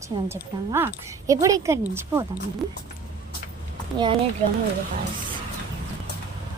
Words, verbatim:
అని చెప్పినాగా. ఇప్పుడు ఇక్కడి నుంచి పోతాం. ఇవన్నీ డ్రమ్ములు